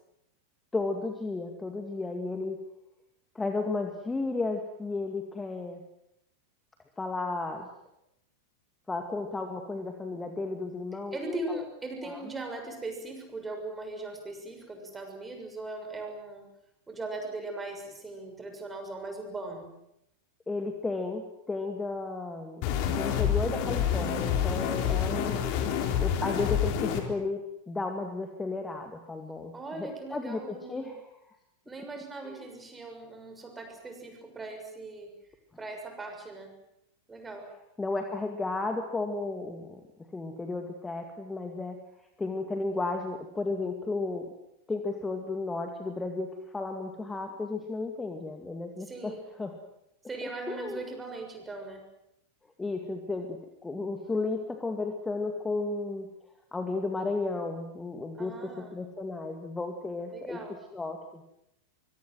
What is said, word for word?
Todo dia, todo dia. E ele traz algumas gírias e ele quer falar, falar, contar alguma coisa da família dele, dos irmãos. Ele tem um, ele tem um dialeto específico de alguma região específica dos Estados Unidos? Ou é, é um... O dialeto dele é mais, assim, tradicionalzão, mais urbano? Ele tem, tem da, do interior da Califórnia. Então, é, eu, às vezes eu tenho que pedir pra ele dar uma desacelerada. Eu falo, bom, olha, que pode legal. Repetir? Nem imaginava que existia um, um sotaque específico pra, esse, pra essa parte, né? Legal. Não é carregado como, assim, interior do Texas, mas é, tem muita linguagem. Por exemplo... Tem pessoas do norte do Brasil que se falam muito rápido, a gente não entende, é a mesma situação. Seria mais ou menos o equivalente, então, né? Isso, um sulista conversando com alguém do Maranhão, duas ah, pessoas tradicionais, vão ter legal. Esse choque.